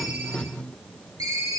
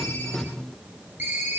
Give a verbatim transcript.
(no speech)